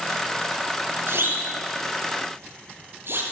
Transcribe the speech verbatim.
(no speech)